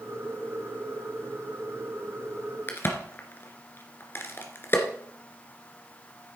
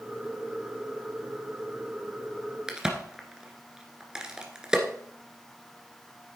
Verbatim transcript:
(no speech)